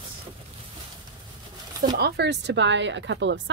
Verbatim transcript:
some offers to buy a couple of